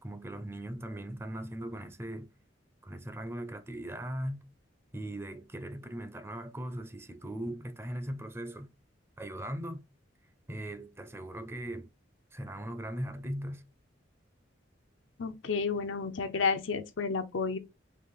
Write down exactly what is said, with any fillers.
como que los niños también están naciendo con ese, con ese rango de creatividad y de querer experimentar nuevas cosas. Y si tú estás en ese proceso ayudando, eh, te aseguro que serán unos grandes artistas. Ok, bueno, muchas gracias por el apoyo.